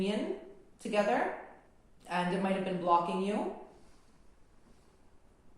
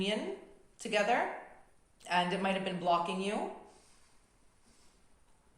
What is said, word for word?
in together and it might have been blocking you.